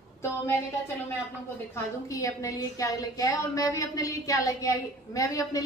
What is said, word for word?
तो मैंने कहा चलो मैं आप लोगों को दिखा दूं कि ये अपने लिए क्या लेके आया और मैं भी अपने लिए क्या लेके आई मैं भी अपने